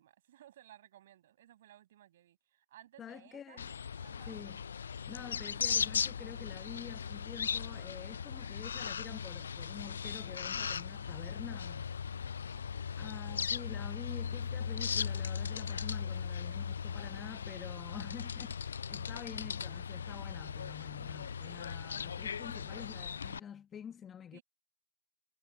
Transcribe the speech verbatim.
más. No se la recomiendo. Esa fue la última que vi. Antes ¿Sabes de qué? Esa... Sí. No, te decía que sabes que creo que la vi hace un tiempo. Eh, es como que ella la tiran por, por un agujero que entra como una taberna. Ah, sí, la vi. Qué fea película. La verdad que la pasé mal cuando la vi. No me gustó para nada, pero está bien hecha. O sea, está buena, pero bueno. La, la actriz principal es la de Stranger Things, si no me equivoco.